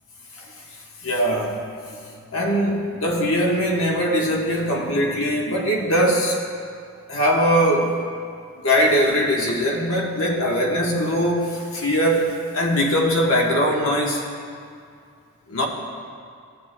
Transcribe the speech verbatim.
Yeah, and the fear may never disappear completely, but it does have a guide every decision. But when awareness grow, fear and becomes a background noise, not